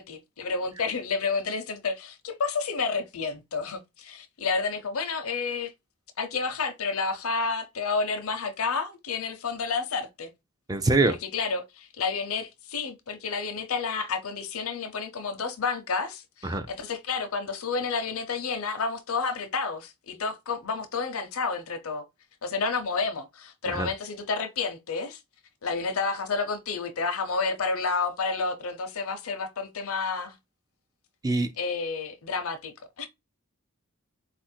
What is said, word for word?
Le pregunté, le pregunté al instructor, ¿qué pasa si me arrepiento? Y la verdad me dijo, bueno, eh, hay que bajar, pero la bajada te va a doler más acá que en el fondo lanzarte. ¿En serio? Porque claro, la avioneta, sí, porque la avioneta la acondicionan y le ponen como dos bancas. Ajá. Entonces, claro, cuando suben en la avioneta llena, vamos todos apretados y todos co- vamos todos enganchados entre todos. Entonces no nos movemos. Pero al Ajá. momento si tú te arrepientes, la avioneta baja solo contigo y te vas a mover para un lado, para el otro. Entonces va a ser bastante más Y, eh, dramático.